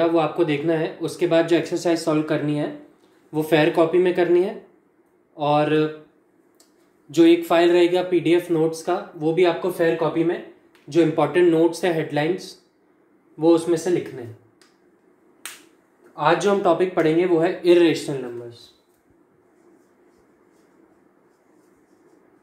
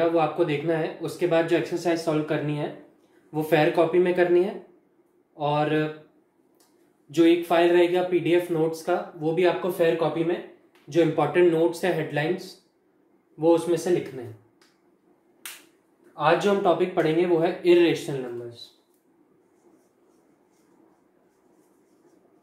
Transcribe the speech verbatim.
वो आपको देखना है। उसके बाद जो एक्सरसाइज सॉल्व करनी है वो फेयर कॉपी में करनी है, और जो एक फाइल रहेगा पीडीएफ नोट्स का वो भी आपको फेयर कॉपी में जो इम्पोर्टेंट नोट्स है हेडलाइंस वो उसमें से लिखने हैं। आज जो हम टॉपिक पढ़ेंगे वो है इर्रेशनल नंबर्स।